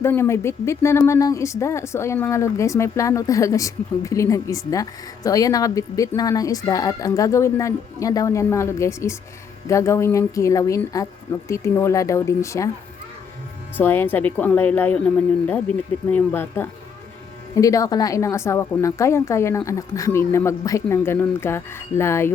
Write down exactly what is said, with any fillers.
daw niya may bit-bit na naman ng isda. So ayan mga lord guys, may plano talaga siya magbili ng isda. So ayan, nakabit-bit na ng isda at ang gagawin na niya daw niyan mga lord guys is gagawin niyang kilawin at magtitinola daw din siya. So ayan, sabi ko ang layo-layo naman yun da, binitbit na yung bata. Hindi daw akalain ng asawa ko na kayang-kaya ng anak namin na magbike ng ganun ka layo.